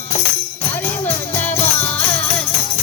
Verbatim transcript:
(no speech)